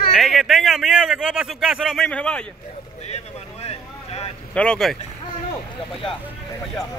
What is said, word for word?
El que tenga miedo que coja para su casa ahora mismo se vaya. Dime, Manuel. ¿Qué es lo que? Para allá, para allá.